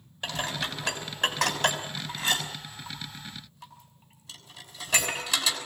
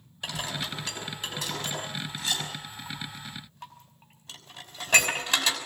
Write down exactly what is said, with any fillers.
(no speech)